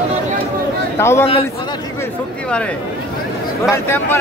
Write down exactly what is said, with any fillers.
তাও বাঙালি সত্যি পারে